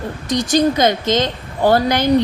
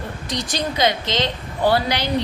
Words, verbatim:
teaching करके online